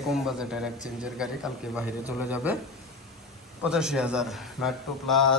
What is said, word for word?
কম বাজেটের এক্সচেঞ্জের গাড়ি কালকে বাইরে চলে যাবে পঁচাশি হাজার মেট্রো প্লাস